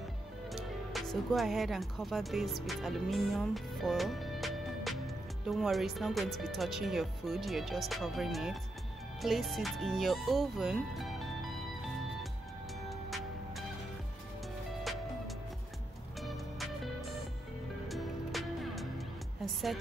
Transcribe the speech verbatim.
So go ahead and cover this with aluminium foil. Don't worry, it's not going to be touching your food, you're just covering it. Place it in your oven. And set